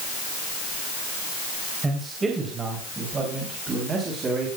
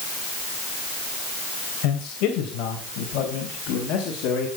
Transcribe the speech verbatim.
Hence, it is not repugnant to a necessary